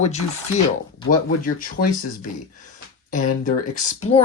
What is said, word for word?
would you feel? What would your choices be? And they're exploring